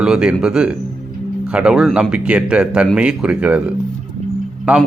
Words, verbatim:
கொள்வது என்பது கடவுள் நம்பிக்கையற்ற தன்மையை குறிக்கிறது. நாம்